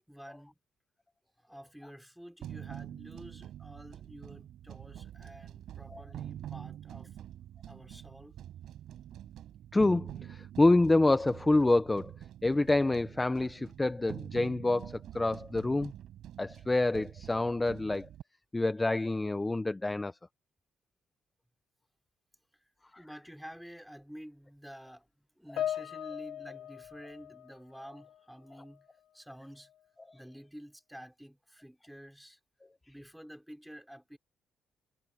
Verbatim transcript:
one of your foot, you had lose all your toes and properly part of our soul. True, moving them was a full workout. Every time my family shifted the giant box across the room, I swear it sounded like we were dragging a wounded dinosaur. But you have to admit the necessarily like different the warm humming sounds, the little static fixtures before the picture appears.